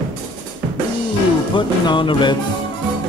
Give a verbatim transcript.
Ooh, putting on the Ritz.